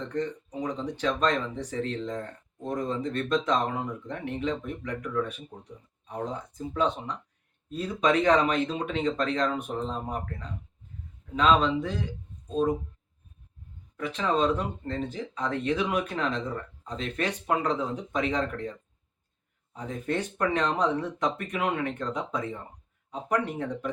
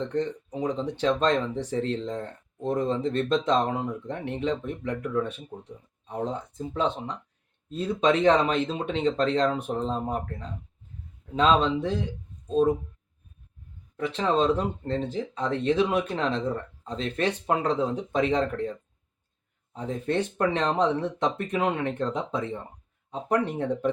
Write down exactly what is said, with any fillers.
அதுக்கு உங்களுக்கு வந்து செவ்வாய் வந்து சரியில்லை, ஒரு வந்து விபத்து ஆகணும்னு இருக்குதா, நீங்களே போய் பிளட் டொனேஷன் கொடுத்துருங்க. அவ்வளோதான். சிம்பிளாக சொன்னால் இது பரிகாரமாக, இது மட்டும் நீங்கள் பரிகாரம்னு சொல்லலாமா அப்படின்னா, நான் வந்து ஒரு பிரச்சனை வருதுன்னு நினைச்சு அதை எதிர்நோக்கி நான் நகர்றேன். அதை ஃபேஸ் பண்ணுறது வந்து பரிகாரம் கிடையாது. அதை ஃபேஸ் பண்ணாமல் அதுலேருந்து தப்பிக்கணும்னு நினைக்கிறதா பரிகாரம். அப்போ நீங்கள் அந்த